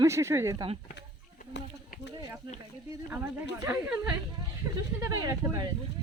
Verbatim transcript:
আমি শেষ হয়ে যেতাম। আমার ব্যাগে দিয়ে দেব। আমার ব্যাগে রাখতে পারেন।